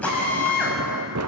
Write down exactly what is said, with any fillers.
(no speech)